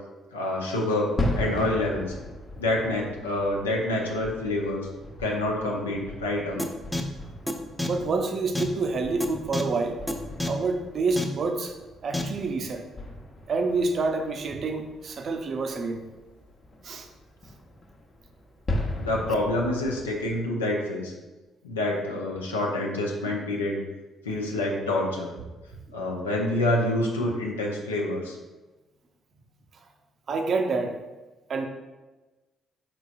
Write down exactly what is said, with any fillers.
uh, sugar, at all levels. That nat- uh, that natural flavors cannot compete right away. But once we stick to healthy food for a while, our taste buds actually reset and we start appreciating subtle flavors again. The problem is sticking to that phase. That uh, short adjustment period feels like torture. Uh, when we are used to intense flavors, I get that. And